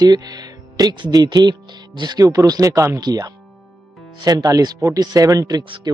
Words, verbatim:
सी tricks दी थी जिसके ऊपर उसने काम किया। सैंतालीस फोर्टी सेवन ट्रिक्स के